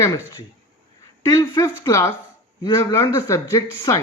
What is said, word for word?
chemistry. Till fifth class, you have learned the subject science.